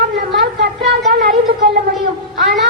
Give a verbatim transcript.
நம்மால் கற்றால் தான் அறிந்து கொள்ள முடியும். ஆனால்